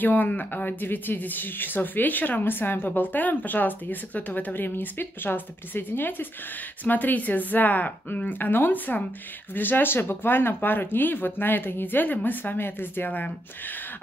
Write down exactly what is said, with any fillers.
район девяти-десяти часов вечера мы с вами поболтаем. Пожалуйста, если кто-то в это время не спит, пожалуйста, присоединяйтесь. Смотрите за анонсом. В ближайшие буквально пару дней, вот на этой неделе, мы с вами это сделаем.